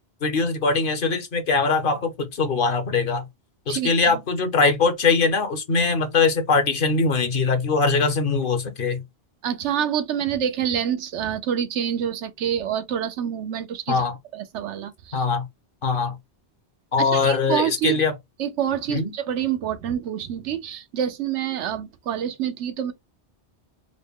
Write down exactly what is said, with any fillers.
Videos recording ऐसी होती है जिसमें कैमरा को आपको खुद से घुमाना पड़ेगा। तो उसके ठीक लिए है। आपको जो ट्राइपॉड चाहिए ना, उसमें मतलब ऐसे पार्टीशन भी होनी चाहिए ताकि वो हर जगह से मूव हो सके। अच्छा हाँ, वो तो मैंने देखा है, लेंस थोड़ी चेंज हो सके और थोड़ा सा मूवमेंट उसकी हाँ ज्यादा, वैसा वाला। हाँ हाँ। अच्छा, और एक और इसके चीज, लिए आप। एक और चीज हम्म, मुझे बड़ी इम्पोर्टेंट पूछनी थी। जैसे मैं अब कॉलेज में थी तो